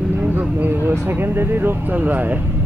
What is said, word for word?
Secondary रोग चल रहा है।